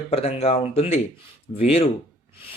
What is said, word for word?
ప్రదంగా ఉంటుంది. వీరు